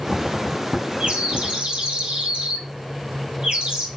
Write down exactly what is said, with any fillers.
(no speech)